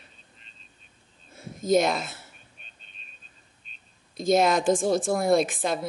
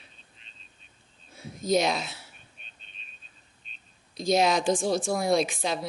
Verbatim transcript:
Yeah. Yeah, those, it's only like seven